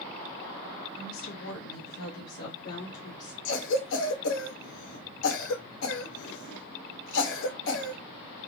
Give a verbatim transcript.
Mister Wharton felt himself bound to his